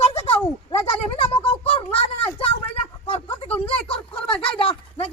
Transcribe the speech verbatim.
Kau cakap, raja ni mina mau kau kor lah dengan jauh banyak. Kau kau tikun leh kor kor bagai dah.